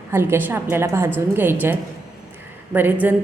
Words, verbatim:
हलक्याशा आपल्याला भाजून घ्यायच्या आहेत. बरेच जण